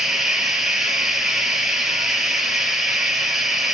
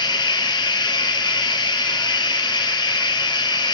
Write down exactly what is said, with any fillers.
(no speech)